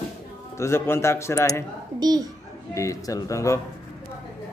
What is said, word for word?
तुझं कोणतं अक्षर आहे? डी. डी. चल रंगव.